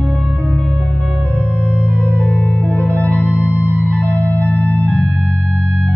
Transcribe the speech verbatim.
(no speech)